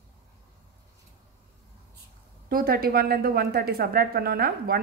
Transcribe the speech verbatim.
to thirty one लेंदु one thirty subtract पण्णोना one